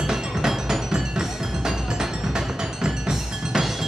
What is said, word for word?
(no speech)